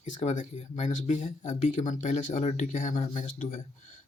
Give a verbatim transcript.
इसके बाद देखिए माइनस बी है, बी के मान पहले से ऑलरेडी क्या है हमारा माइनस दो है,